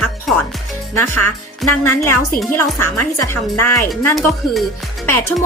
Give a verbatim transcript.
พักผ่อนนะคะดังนั้นแล้วสิ่งที่เราสามารถที่จะทำได้นั่นก็คือแปดชั่วโมง